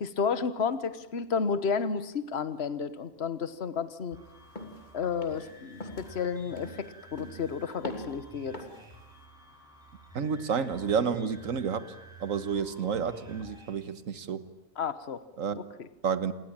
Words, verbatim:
historischen Kontext spielt, dann moderne Musik anwendet und dann das so einen ganzen äh, speziellen Effekt produziert, oder verwechsel ich die jetzt? Kann gut sein, also wir haben noch Musik drin gehabt, aber so jetzt neuartige Musik habe ich jetzt nicht so, Ach so, äh, okay. wahrgenommen.